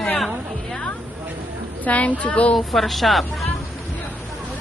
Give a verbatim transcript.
Time to go for a shop.